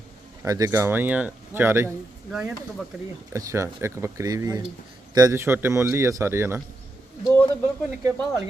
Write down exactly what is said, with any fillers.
ਅੱਜ ਗਾਵਾਂ ਹੀ ਆ ਚਾਰੇ ਗਾਈਆਂ ਤੇ ਇੱਕ ਬੱਕਰੀ ਹੈ। ਅੱਛਾ ਇੱਕ ਬੱਕਰੀ ਵੀ ਹੈ ਤੇ ਅੱਜ ਛੋਟੇ ਮੁੱਲ ਹੀ ਆ ਸਾਰੇ ਹਨਾ। ਦੋ ਤੇ ਬਿਲਕੁਲ ਨਿੱਕੇ ਭਾਅ ਵਾਲੀਆਂ